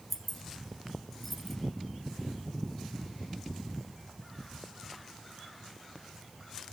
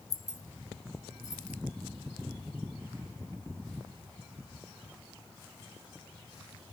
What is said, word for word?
(no speech)